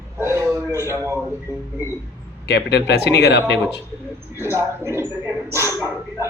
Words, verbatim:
Capital press ही नहीं करा आपने कुछ?